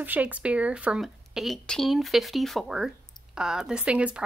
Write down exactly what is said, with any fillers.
of Shakespeare from eighteen fifty-four. Uh, this thing is probably